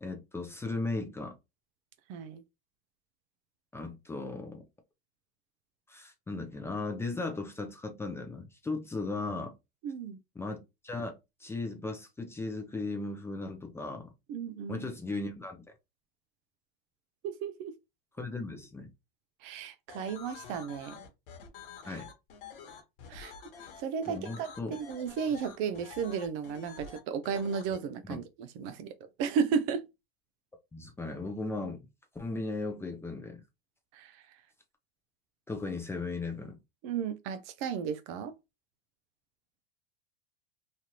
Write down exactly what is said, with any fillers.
えっと、スルメイカ。はい。あと、なんだっけな、デザートふたつ買ったんだよな。ひとつがうん。抹茶チーズ、バスクチーズクリーム風なんとか、うんうん。もう一つ牛乳寒天。これ全部ですね。買いましたね。はい。それだもうけ買って本当、にせんひゃくえんで済んでるのがなんかちょっとお買い物上手な感じもしますけど。ですかね。僕まあ、コンビニはよく行くんで、特にセブンイレブン。うん。あ、近いんですか？